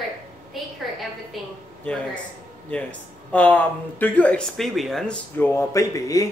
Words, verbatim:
take her everything. Yes. For her. Yes. Um, do you experience your baby